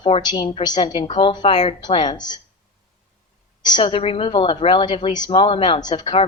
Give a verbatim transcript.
fourteen percent in coal-fired plants. So the removal of relatively small amounts of carbon